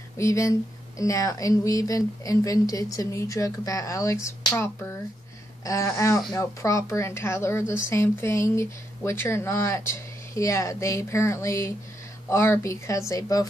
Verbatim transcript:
We even now and we even invented some new joke about Alex Proper. Uh, I don't know, Proper and Tyler are the same thing, which are not. Yeah, they apparently are, because they both